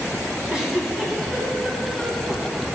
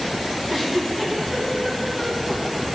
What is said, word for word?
(no speech)